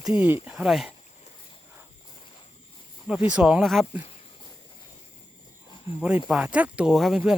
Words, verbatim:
ที่อะไรรอบที่สองแล้วครับบ่ได้ปลาจักตัวครับเพื่อน